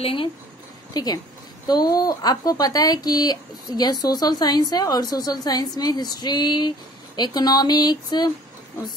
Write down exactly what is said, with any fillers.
लेंगे। ठीक है, तो आपको पता है कि यह सोशल साइंस है और सोशल साइंस में हिस्ट्री, इकोनॉमिक्स,